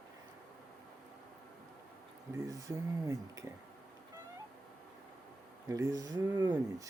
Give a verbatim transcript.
Лизунька, Лизунечка.